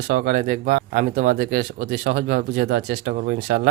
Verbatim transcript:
সহকারে দেখবা, আমি তোমাদেরকে অতি সহজভাবে বুঝিয়ে দেওয়ার চেষ্টা করবো ইনশাআল্লাহ।